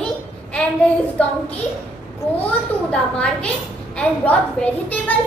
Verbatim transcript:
and his donkey go to the market and brought vegetable